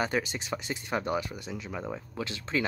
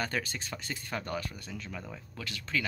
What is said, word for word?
Uh, sixty-five dollars for this engine, by the way, which is pretty nice.